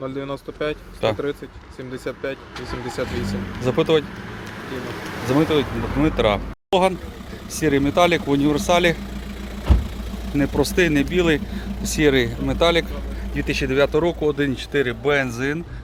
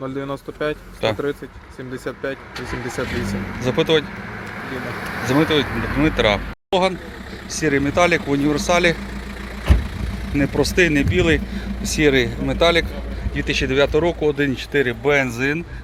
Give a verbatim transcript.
нуль дев'яносто п'ять, сто тридцять, сімдесят п'ять, вісімдесят вісім. Запитувати? Запитувати Дмитра. Логан, сірий металік в універсалі. Не простий, не білий, сірий металік. дві тисячі дев'ятого року, один чотири бензин.